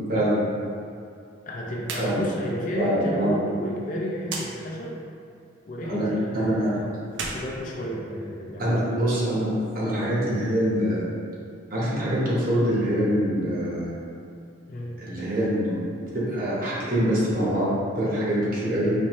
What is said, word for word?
فعلًا. هتبقى فعلًا، بُص الكيك فعلًا تبقى آه. وإجباري حتّة خشب وريحة أنا أنا ال أنا الفراخ شوية كده، يعني أنا بُص أنا أنا الحاجات اللي هي ال عارف أنت حاجات توم فورد اللي هي ال إمم. اللي هي ال بتبقى حاجتين بس مع بعض، تلات حاجات بالكتير أوي؟